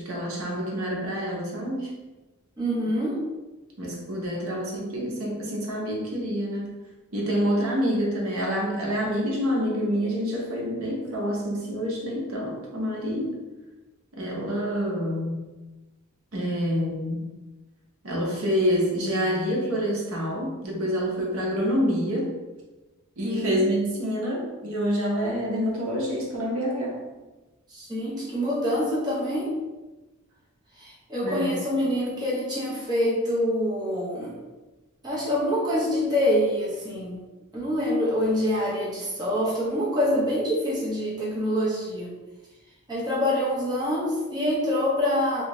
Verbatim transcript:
que ela achava que não era pra ela, sabe. Mas por dentro ela sempre sempre, assim, sabia que queria, né. E tem uma outra amiga também, ela é ami ela é amiga de uma amiga minha, a gente já foi bem próxima, assim, hoje nem tanto, a Maria. Ela, eh, ela fez engenharia florestal, depois ela foi pra agronomia e fez medicina, e hoje ela é dermatologista lá em B H. Gente, que mudança também. Eu É. conheço um menino que ele tinha feito, acho que alguma coisa de T I, assim, eu não lembro, ou engenharia de software, alguma coisa bem difícil de tecnologia. Ele trabalhou uns anos e entrou para